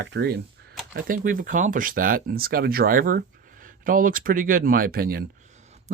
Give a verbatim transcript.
factory, and I think we've accomplished that. And it's got a driver. It all looks pretty good in my opinion.